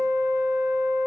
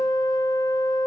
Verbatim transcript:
(no speech)